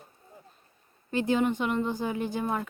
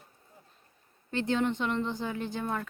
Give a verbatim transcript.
Videonun sonunda söyleyeceğim arkadaşlar.